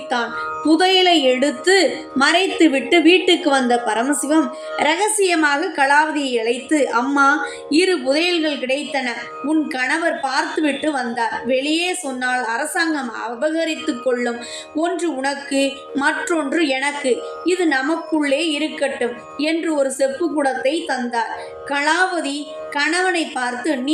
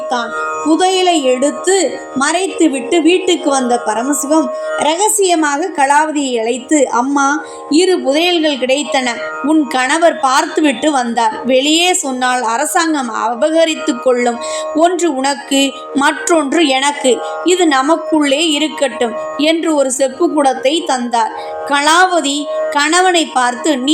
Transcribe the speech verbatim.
தான் புதையலை எடுத்து மறைத்து விட்டு வீட்டுக்கு வந்த பரமசிவம் இரகசியமாக கலாவதியை அழைத்து, அம்மா, இரு புதையல்கள் கிடைத்தன. உன் கணவர் பார்த்துவிட்டு வந்தார். வெளியே சொன்னால் அரசாங்கம் அபகரித்து கொள்ளும். ஒன்று உனக்கு, மற்றொன்று எனக்கு. இது நமக்குள்ளே இருக்கட்டும் என்று ஒரு செப்பு குடத்தை தந்தார். கலாவதி கணவனை பார்த்து, நீ